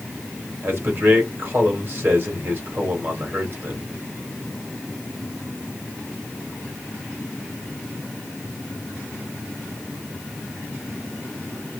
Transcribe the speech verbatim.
As Padraig Colum says in his poem on the herdsman,